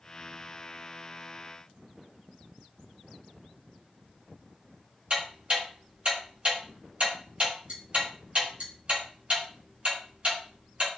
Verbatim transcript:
(no speech)